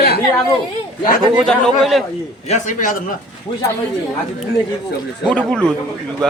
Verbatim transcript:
Aku jangan lupa ini. Ya, saya pergi ada mana? Budu bulu juga.